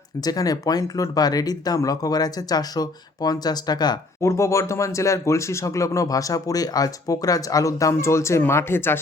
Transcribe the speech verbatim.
যেখানে point load বা রেডির দাম লক্ষ্য করা যাচ্ছে চারশো পঞ্চাশ টাকা। পূর্ব বর্ধমান জেলার গলসি সংলগ্ন ভাষাপুরে আজ পোকরাজ আলুর দাম চলছে মাঠে চাষি